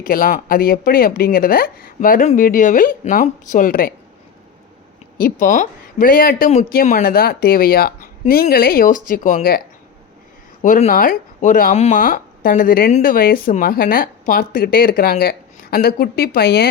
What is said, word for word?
வைக்கலாம். அது எப்படி அப்படிங்கிறத வரும் வீடியோவில் நான் சொல்கிறேன். இப்போ விளையாட்டு முக்கியமானதா தேவையா நீங்களே யோசிச்சுக்கோங்க. ஒரு நாள் ஒரு அம்மா தனது ரெண்டு வயசு மகனை பார்த்துக்கிட்டே இருக்கிறாங்க. அந்த குட்டி பையன்